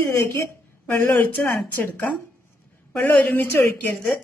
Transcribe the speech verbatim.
ഇതിലേക്ക് വെള്ളം ഒഴിച്ച് നനച്ചെടുക്കാം. വെള്ളം ഒരുമിച്ച് ഒഴിക്കരുത്.